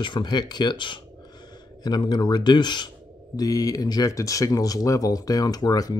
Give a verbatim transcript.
is from Heck Kits, and I'm going to reduce the injected signals level down to where I can